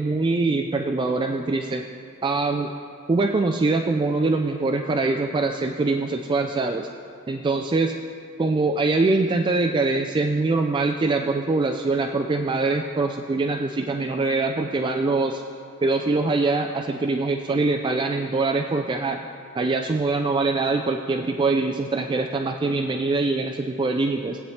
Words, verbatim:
muy perturbadora, muy triste. Am, Cuba es conocida como uno de los mejores paraísos para hacer turismo sexual, ¿sabes? Entonces, como ahí habido tanta decadencia, es muy normal que la propia población, las propias madres prostituyan a sus hijas menores de edad porque van los pedófilos allá a hacer turismo sexual y le pagan en dólares porque ajá, allá su moneda no vale nada y cualquier tipo de divisa extranjera está más que bienvenida y llegan a ese tipo de límites.